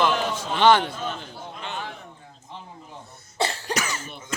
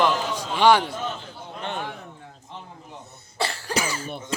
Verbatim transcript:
سبحانك.